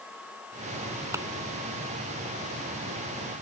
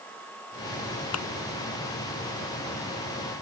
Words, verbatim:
(no speech)